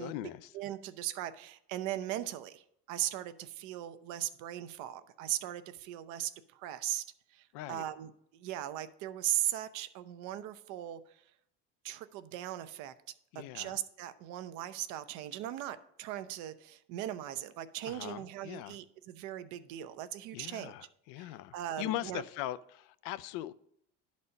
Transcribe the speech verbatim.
Goodness. begin to describe. And then mentally, I started to feel less brain fog. I started to feel less depressed. Right. Um, yeah, like there was such a wonderful trickle down effect of Yeah. just that one lifestyle change. And I'm not trying to minimize it. Like Uh-huh. changing how you Yeah. eat is a very big deal. That's a huge Yeah. change. Yeah. You Um, must have yeah, felt absolute